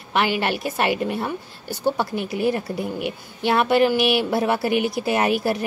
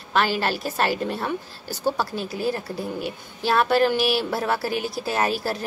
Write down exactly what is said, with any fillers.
पानी डाल के साइड में हम इसको पकने के लिए रख देंगे। यहाँ पर हमने भरवा करेले की तैयारी कर रहे हैं।